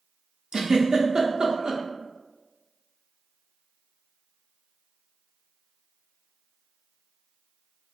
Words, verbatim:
(no speech)